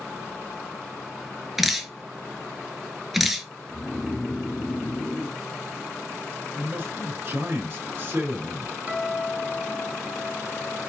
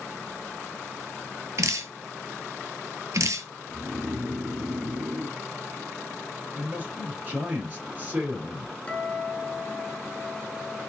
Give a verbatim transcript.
giant sailor.